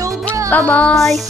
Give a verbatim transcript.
Bye bye.